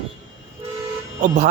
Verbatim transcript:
और